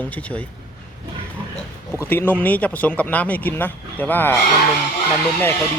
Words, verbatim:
เฉยๆปกตินมนี้จะผสมกับน้ำให้กินนะแต่ว่าน้ำนมน้ำนมแม่เขาดี